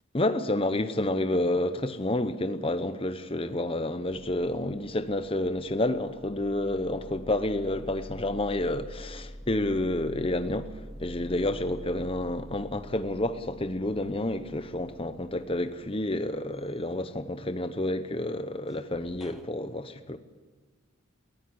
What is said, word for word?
Ouais, ça m'arrive, ça m'arrive euh, très souvent le week-end. Par exemple, là, je suis allé voir euh, un match de, en U dix-sept na- national entre deux, entre Paris, euh, le Paris Saint-Germain et, euh, et, le, et Amiens. Et j'ai, d'ailleurs, j'ai repéré un, un- un très bon joueur qui sortait du lot d'Amiens et que là, je suis rentré en contact avec lui. Et, euh, et là, on va se rencontrer bientôt avec euh, la famille pour voir si je peux.